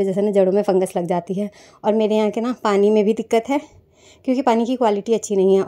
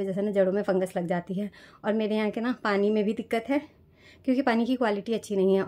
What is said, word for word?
जैसे ना जड़ों में फंगस लग जाती है। और मेरे यहाँ के ना पानी में भी दिक्कत है क्योंकि पानी की क्वालिटी अच्छी नहीं है।